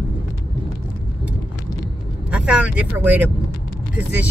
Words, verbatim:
I found a different way to position